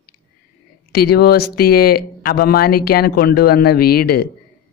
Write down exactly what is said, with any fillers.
തിരുവോസ്തിയെ അപമാനിക്കാൻ കൊണ്ടുവന്ന വീട്